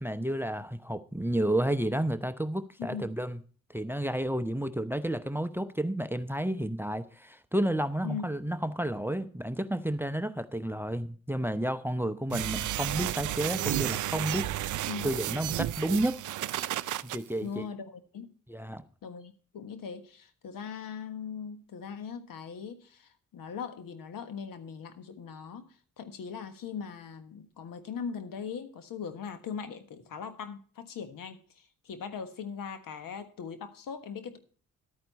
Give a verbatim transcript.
mà như là hộp nhựa hay gì đó người ta cứ vứt xả tùm lum thì nó gây ô nhiễm môi trường. Đó chính là cái mấu chốt chính mà em thấy hiện tại. Túi ni lông nó không có Ừm. nó không có lỗi, bản chất nó sinh ra nó rất là tiện lợi, nhưng mà do con người của mình mình không biết tái chế cũng như là không biết sử dụng nó một cách đúng nhất. Chị chị Đúng chị rồi, đồng ý. dạ Đồng ý, cũng như thế. Thực ra thực ra nhá, cái nó lợi vì nó lợi nên là mình lạm dụng nó. Thậm chí là khi mà có mấy cái năm gần đây ấy, có xu hướng là thương mại điện tử khá là tăng, phát triển nhanh, thì bắt đầu sinh ra cái túi bọc xốp. Em biết cái